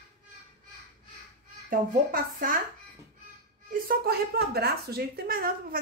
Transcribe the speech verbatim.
Então, vou passar e só correr pro abraço, gente. Não tem mais nada pra fazer.